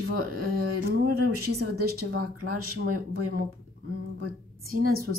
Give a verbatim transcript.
vă, nu reușiți să vedeți ceva clar și mă, voi, mă, voi ține în sus